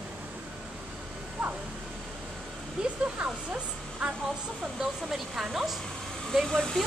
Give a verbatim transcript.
Well, these two houses are also from those Americanos. They were built